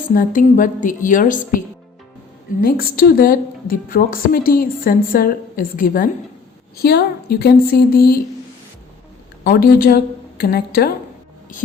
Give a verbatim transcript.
is nothing but the ear's peak. Next to that, the proximity sensor is given. Here you can see the audio jack connector.